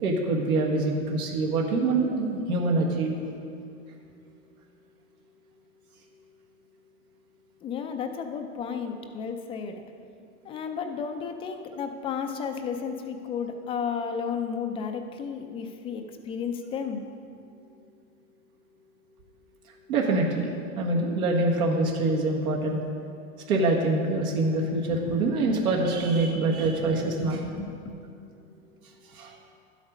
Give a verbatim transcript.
It could be amazing to see what human human achieve. Yeah, that's a good point. Well said. Um, but don't you think the past has lessons we could uh, learn more directly if we experience them? Definitely. I mean, learning from history is important. Still, I think uh, seeing the future could you know, inspire us to make better choices now.